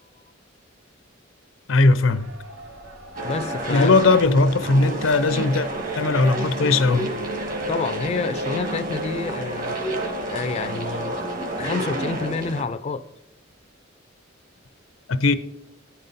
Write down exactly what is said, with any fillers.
ايوه فاهم. بس الموضوع ف ده بيتوقف ان انت لازم تعمل علاقات كويسه قوي. طبعا هي الشغلانه بتاعتنا دي آه، آه، يعني خمسة وتسعين في المية منها علاقات. اكيد.